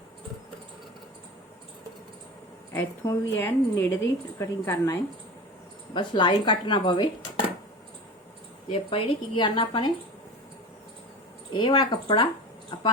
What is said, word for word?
ਇੱਥੋਂ ਵੀ ਐ ਨੇੜੇ ਦੀ ਕਟਿੰਗ ਕਰਨਾ ਹੈ, ਬਸ ਲਾਈਨ ਕੱਟਣਾ ਪਵੇ। ਤੇ ਆਪਾਂ ਜਿਹੜੀ ਕੀ ਕਰਨਾ, ਆਪਾਂ ਨੇ ਇਹ ਵਾਲਾ ਕੱਪੜਾ ਆਪਾਂ